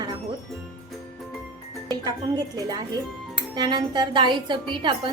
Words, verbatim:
आहोत. तेल टाकून घेतलेलं आहे. त्यानंतर डाळीचं पीठ आपण